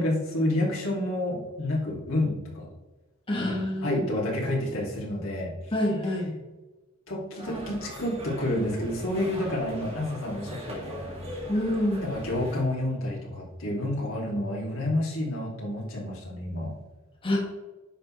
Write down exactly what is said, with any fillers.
そういうリアクションもなく「うん」とか「はい」とかだけ返ってきたりするので、はいはい、時々チクッとくるんですけど、そういうだから今ナサさんもおっしゃったように、うん、だから行間を読んだりとかっていう文化があるのは羨ましいなと思っちゃいましたね今。あ